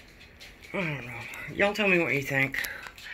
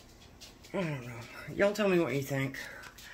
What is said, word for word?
I don't know. Y'all tell me what you think.